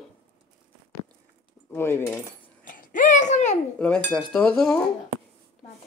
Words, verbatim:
Muy bien. Lo mezclas todo.